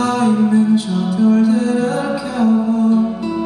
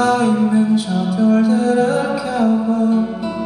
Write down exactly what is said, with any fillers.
있는 저 별들을 켜고